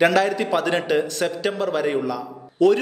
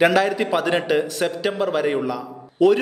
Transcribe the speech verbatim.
രണ്ടായിരത്തി പതിനെട്ട് സെപ്റ്റംബർ വരെയുള്ള ഒരു